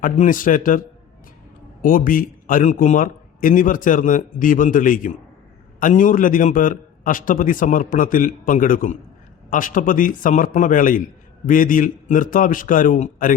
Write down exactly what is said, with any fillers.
Administrator O B Arunkumar എന്നിവർ ചേർന്ന് ദീപം തെളിയിക്കും. അഞ്ഞൂറിലധികം പേർ അഷ്ടപതി സമർപ്പണത്തിൽ പങ്കെടുക്കും. അഷ്ടപതി സമർപ്പണ വേളയിൽ വേദിയിൽ നൃത്താവിഷ്കാരവും അരങ്ങേറും.